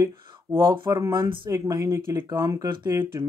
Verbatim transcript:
Work for months, एक महीने के लिए काम करते हैं।